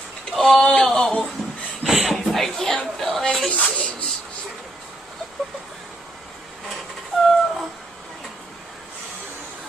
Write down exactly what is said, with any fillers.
Oh, I can't feel anything.